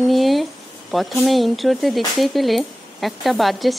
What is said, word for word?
নিয়ে প্রথমে ইন্ট্রোতে দেখতেই পেলে একটা বার্থডে